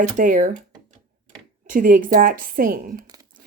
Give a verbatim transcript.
right there to the exact seam.